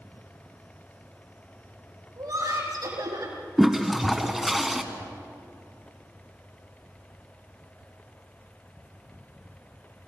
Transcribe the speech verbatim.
(no speech)